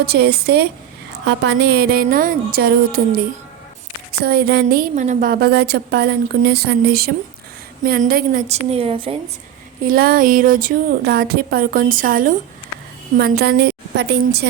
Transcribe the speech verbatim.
చేస్తే ఆ పని ఏదైనా జరుగుతుంది. సో ఇదండి మన బాబాగారు చెప్పాలనుకునే సందేశం. మీ అందరికి నచ్చింది కదా ఫ్రెండ్స్. ఇలా ఈరోజు రాత్రి పదకొండు సార్లు మంత్రాన్ని పఠించండి.